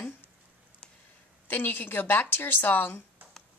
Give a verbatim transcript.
then you can go back to your song